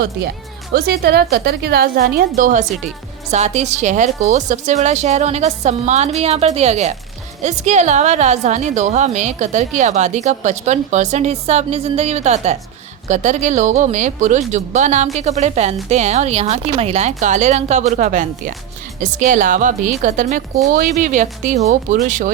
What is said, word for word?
होती है। उसी तरह कतर की राजधानी है दोहा सिटी, साथ ही शहर को सबसे बड़ा शहर होने का सम्मान भी यहाँ पर दिया गया। इसके अलावा राजधानी दोहा में कतर की आबादी का पचपन परसेंट हिस्सा अपनी ज़िंदगी बिताता है। कतर के लोगों में पुरुष जुब्बा नाम के कपड़े पहनते हैं और यहाँ की महिलाएं काले रंग का बुर्का पहनती हैं। इसके अलावा भी कतर में कोई भी व्यक्ति हो, पुरुष हो